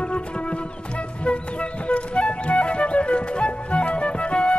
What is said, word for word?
(no speech)